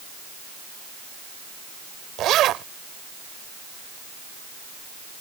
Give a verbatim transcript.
(no speech)